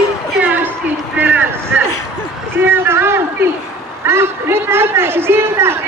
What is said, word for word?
Pitkästi perässä. Sieltä vauhti. Nyt näyttäisi siltä,